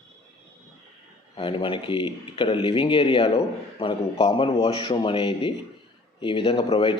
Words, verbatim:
and మనకి ఇక్కడ living ఏరియాలో మనకు కామన్ వాష్రూమ్ అనేది ఈ విధంగా ప్రొవైడ్